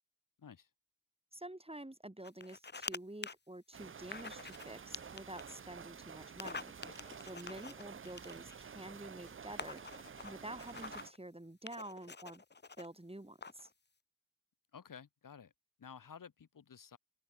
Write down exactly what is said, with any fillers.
Nice. Sometimes a building is too weak or too damaged to fix without spending too much money. So many old buildings can be made better without having to tear them down or build new ones. Okay, got it. Now, how do people decide